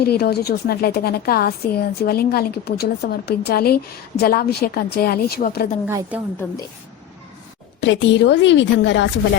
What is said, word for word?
మీరు ఈరోజు చూసినట్లయితే కనుక శివలింగానికి పూజలు సమర్పించాలి, జలాభిషేకం చేయాలి, శుభప్రదంగా అయితే ఉంటుంది. ప్రతిరోజు ఈ విధంగా రాశి